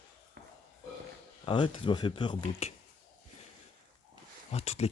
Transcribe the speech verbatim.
Arrête, tu m'as fait peur, Book. Oh, toutes les